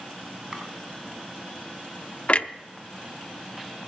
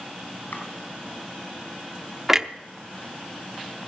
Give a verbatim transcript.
(no speech)